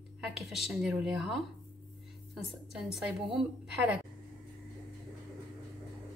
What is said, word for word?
ها كيفاش نديرو ليها، تنصايبوهم بحال هكا.